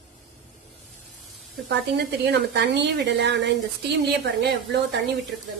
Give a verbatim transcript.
இப்ப பாத்தீங்கன்னா தெரியும் நம்ம தண்ணியே விடல, ஆனா இந்த ஸ்டீம்லயே பாருங்க எவ்வளவு தண்ணி விட்டுருக்குது.